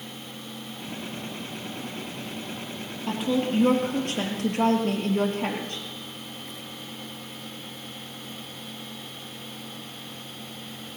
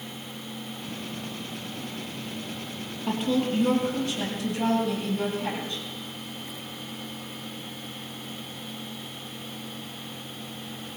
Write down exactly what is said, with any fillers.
I told your coachman to drive me in your carriage.